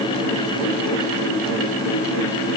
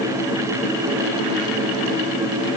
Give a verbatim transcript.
(no speech)